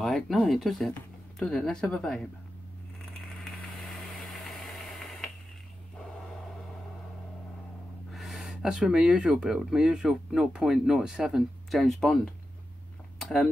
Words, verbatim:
Right, no, it does it. Does it? Let's have a vape. That's with my usual build, my usual zero point zero seven James Bond. Um,